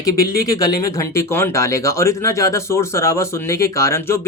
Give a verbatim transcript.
कि बिल्ली के गले में घंटी कौन डालेगा। और इतना ज्यादा शोर शराबा सुनने के कारण जो